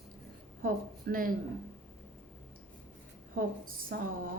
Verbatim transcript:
หกหนึ่งหกสอง